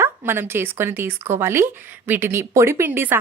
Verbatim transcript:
మనం చేసుకొని తీసుకోవాలి. వీటిని పొడి పిండి